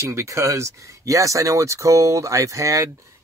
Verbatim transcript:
because, yes, I know it's cold. I've had,